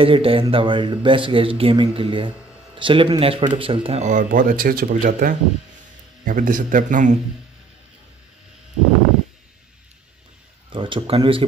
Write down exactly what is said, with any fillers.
Gadget है in the world, best gadget gaming के लिए। तो चलिए अपने नेक्स्ट प्रोडक्ट पे चलते हैं और बहुत अच्छे से चिपक जाता है। यहाँ पे देख सकते हैं अपना मुँह, तो चिपकन भी इसकी